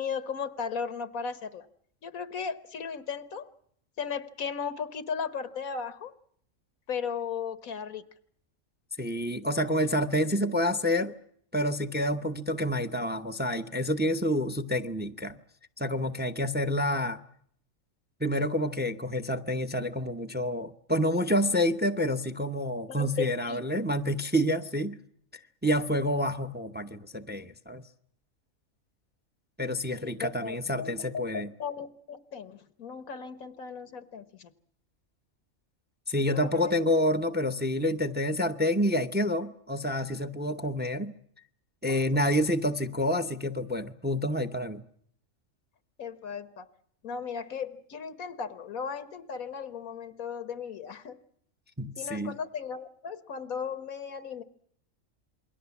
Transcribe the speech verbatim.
tenido como tal horno para hacerla. Yo creo que si lo intento, se me quema un poquito la parte de abajo, pero queda rica. Sí, o sea, con el sartén sí se puede hacer, pero sí queda un poquito quemadita abajo. O sea, y eso tiene su, su técnica. O sea, como que hay que hacerla, primero como que coger el sartén y echarle como mucho, pues no mucho aceite, pero sí como Mantequilla. considerable, mantequilla, sí. Y a fuego bajo como para que no se pegue, ¿sabes? Pero si es rica también en sartén se puede. Nunca la he intentado en un sartén, fíjate. Sí, yo tampoco tengo horno, pero sí lo intenté en el sartén y ahí quedó. O sea, sí se pudo comer. Eh, nadie se intoxicó, así que pues bueno, puntos ahí para mí. Epa, epa. No, mira que quiero intentarlo. Lo voy a intentar en algún momento de mi vida. Si no es Sí. cuando tenga, pues cuando me anime.